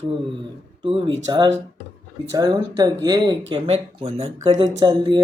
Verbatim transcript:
तू तू विचार विचारून तर घे की मी कोणाकडे चालली आहे.